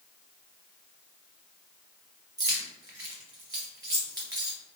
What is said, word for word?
(no speech)